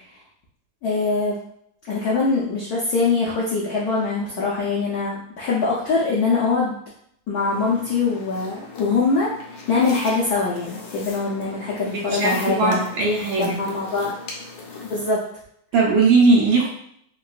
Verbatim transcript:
آآ أنا كمان مش بس يعني إخواتي باحب أقعد معاهم بصراحة، يعني أنا باحب أكتر إن أنا أقعد مع مامتي و وهُم نعمل حاجة سوا يعني، نحب نقعد نعمل حاجة، نتفرّج على بتشاركوا بعض حاجة، في أي حاجة. نسمّع مع بعض. بالضبط. طب قولي لي ليكم